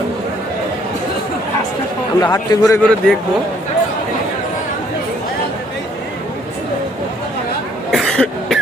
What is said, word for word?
আমরা হাটটি ঘুরে ঘুরে দেখবো।